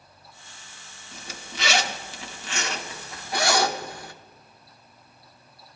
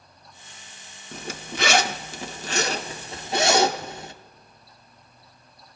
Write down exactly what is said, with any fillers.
(no speech)